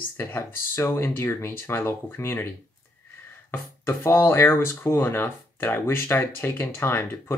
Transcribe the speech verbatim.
that have so endeared me to my local community. The fall air was cool enough that I wished I had taken time to put